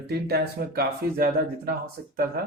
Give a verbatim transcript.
तीन टाइम्स में काफी ज्यादा जितना हो सकता था